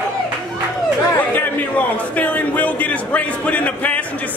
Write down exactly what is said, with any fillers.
Don't get me wrong, steering wheel, get his brains put in the passenger